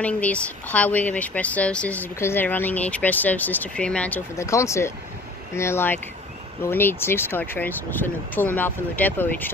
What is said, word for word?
Running these High Wycombe Express services is because they're running express services to Fremantle for the concert, and they're like, well, we need six car trains, so we're just going to pull them out from the depot each time.